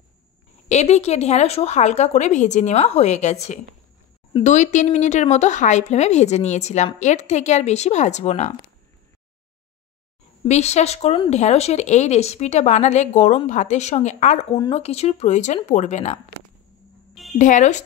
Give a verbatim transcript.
এদিকে ঢেঁড়সও হালকা করে ভেজে নেওয়া হয়ে গেছে। দুই তিন মিনিটের মতো হাই ফ্লেমে ভেজে নিয়েছিলাম, এর থেকে আর বেশি ভাজবো না। বিশ্বাস করুন, ঢেঁড়সের এই রেসিপিটা বানালে গরম ভাতের সঙ্গে আর অন্য কিছুর প্রয়োজন পড়বে না। ঢেঁড়স